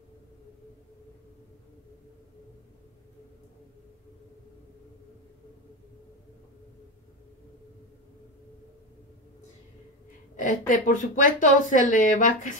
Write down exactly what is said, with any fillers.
Este, por supuesto, se le va a